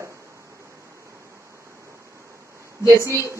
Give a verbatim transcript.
जैसे